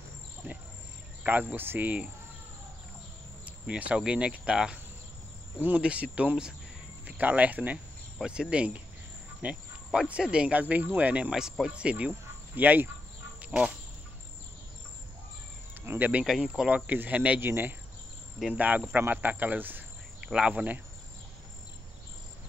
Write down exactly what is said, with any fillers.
né? Caso você conheça alguém, né, que está com um desses sintomas, fica alerta, né? Pode ser dengue, né? Pode ser dengue, às vezes não é, né? Mas pode ser, viu? E aí, ó, ainda bem que a gente coloca aqueles remédios, né, dentro da água para matar aquelas larvas, né?